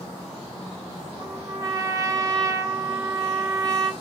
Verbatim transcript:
(no speech)